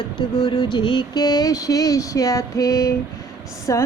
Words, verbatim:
गुरु जी के शिष्य थे।